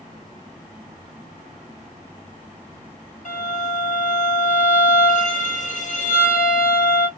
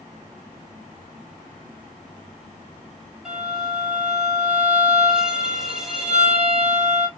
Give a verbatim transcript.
(no speech)